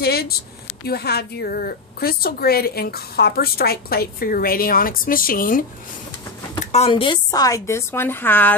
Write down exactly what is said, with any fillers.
You have your crystal grid and copper strike plate for your radionics machine. On this side, this one has